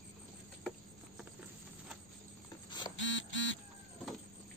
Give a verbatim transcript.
(no speech)